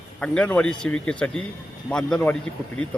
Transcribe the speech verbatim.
अंगणवाडी सेविकेसाठी मानधनवाडीची कुठली